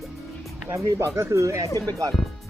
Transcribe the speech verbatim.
บางทีบอกก็คือแอร์ขึ้นไปก่อน